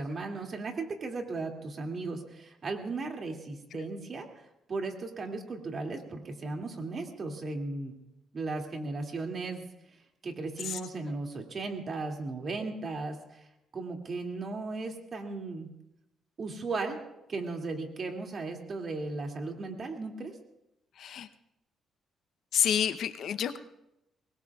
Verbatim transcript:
hermanos, en la gente que es de tu edad, tus amigos, alguna resistencia por estos cambios culturales? Porque seamos honestos, en las generaciones que crecimos en los ochentas, noventas, como que no es tan usual que nos dediquemos a esto de la salud mental, ¿no crees? Sí, fi yo